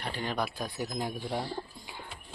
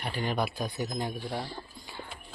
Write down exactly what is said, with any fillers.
থার্টিনের বাচ্চা আছে এখানে এক জোড়া।